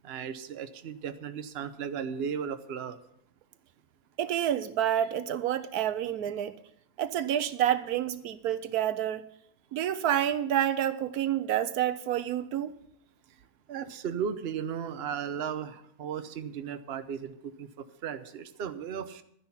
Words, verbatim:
Uh, it's actually definitely sounds like a labor of love. It is, but it's worth every minute. It's a dish that brings people together. Do you find that uh, cooking does that for you too? Absolutely, you know, I love hosting dinner parties and cooking for friends. It's the way of